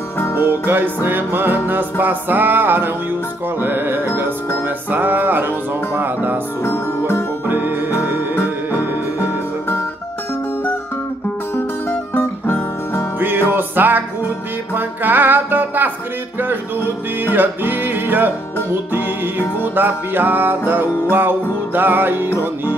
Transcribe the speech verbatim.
Poucas semanas passaram e os colegas começaram a zombar da sua pobreza. Virou saco de pancada das críticas do dia a dia, o motivo da piada, o alvo da ironia.